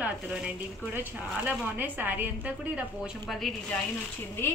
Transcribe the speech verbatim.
Cloth లోనండి. ఇవి కూడా చాలా బాగున్నాయి. శారీ అంతా కూడా ఇలా పోచంపల్లి డిజైన్ వచ్చింది.